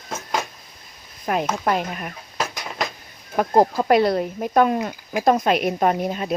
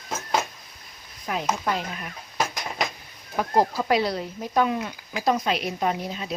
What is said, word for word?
ใส่เข้าไปนะคะประกบเข้าไปเลยไม่ต้องไม่ต้องใส่เอ็นตอนนี้นะคะเดี๋ยว